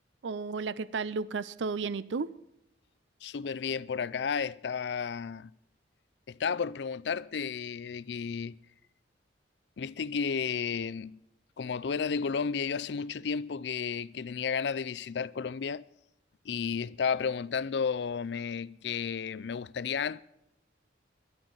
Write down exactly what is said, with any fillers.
Hola, ¿qué tal, Lucas? ¿Todo bien? ¿Y tú? Súper bien por acá. Estaba, estaba por preguntarte de que, viste que como tú eras de Colombia, yo hace mucho tiempo que, que tenía ganas de visitar Colombia y estaba preguntándome que me gustaría